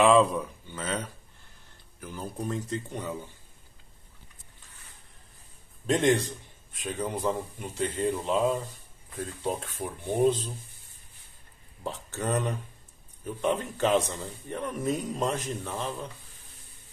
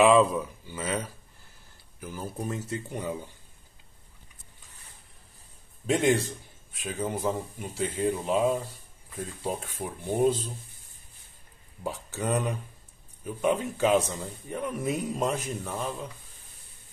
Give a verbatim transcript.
tava, né? Eu não comentei com ela. Beleza, chegamos lá no, no terreiro lá, aquele toque formoso, bacana. Eu tava em casa, né? E ela nem imaginava